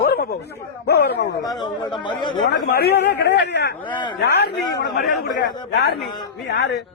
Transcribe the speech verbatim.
உனக்கு மரியாதை கிடையாது. யார் நீ? உனக்கு மரியாதை கொடுக்க யார் நீ? நீ யாரு?